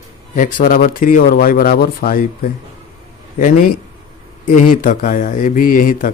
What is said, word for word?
x बराबर three और Y बराबर फाइव पे, यानी यहीं तक आया, ये भी यहीं तक